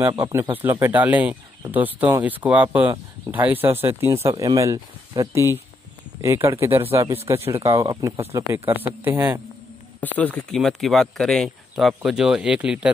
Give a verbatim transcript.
आप अपने फसलों पे डालें तो दोस्तों इसको आप ढाई सौ से तीन सौ एम एल प्रति एकड़ की दर से आप इसका छिड़काव अपनी फसलों पे कर सकते हैं। दोस्तों इसकी कीमत की बात करें तो आपको जो एक लीटर